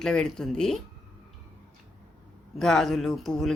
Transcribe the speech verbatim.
ఇట్లా పెడుతుంది. గాజులు పువ్వులు